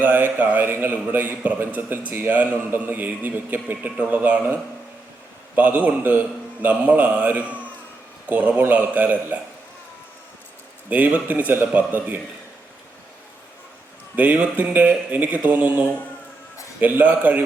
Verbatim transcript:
ായ കാര്യങ്ങൾ ഇവിടെ ഈ പ്രപഞ്ചത്തിൽ ചെയ്യാനുണ്ടെന്ന് എഴുതി വയ്ക്കപ്പെട്ടിട്ടുള്ളതാണ്. അപ്പം അതുകൊണ്ട് നമ്മളാരും കുറവുള്ള ആൾക്കാരല്ല. ദൈവത്തിന് ചില പദ്ധതിയുണ്ട്. ദൈവത്തിൻ്റെ എനിക്ക് തോന്നുന്നു എല്ലാ കഴിവും